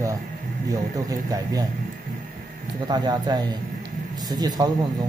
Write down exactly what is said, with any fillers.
有都可以改变。这个大家在实际操作过程中